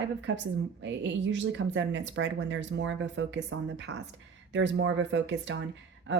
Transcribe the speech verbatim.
Five of Cups is, it usually comes out in its spread when there's more of a focus on the past. There's more of a focus on,